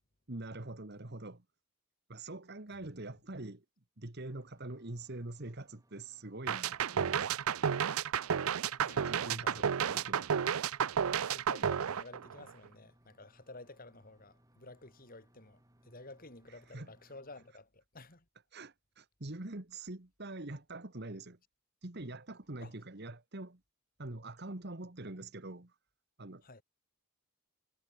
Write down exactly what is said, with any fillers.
なるほど、なるほど。まあ、そう考えると、やっぱり理系の方の陰性の生活ってすごいな。働いてからの方がブラック企業行っても大学院に比べたら楽勝じゃんとかって自分ツイッターやったことないですよ。ツイッターやったことないっていうか、やってあのアカウントは持ってるんですけど、あの、はい、